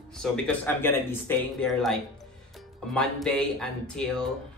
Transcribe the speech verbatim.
So because I'm gonna be staying there like Monday until